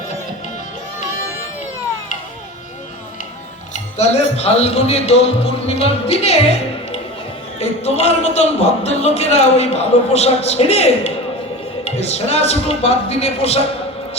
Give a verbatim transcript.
তাহলে ফাল্গুনী দোল পূর্ণিমার দিনে এই তোমার মতন ভদ্রলোকেরা ওই ভালো পোশাক ছেড়ে সেরা ছোট বাদ দিনে পোশাক